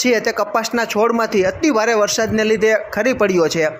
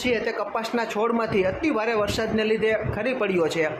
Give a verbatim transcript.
છે તે કપાસના છોડમાંથી અતિ ભારે વરસાદને લીધે ખરી પડ્યો છે।